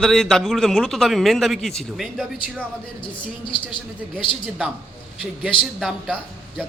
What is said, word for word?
এই দাবিগুলোতে মূলত দাবি মেন দাবি কি ছিল? মেন দাবি ছিল আমাদের যে সিএনজি স্টেশনে যে গ্যাসের যে দাম, সেই গ্যাসের দামটা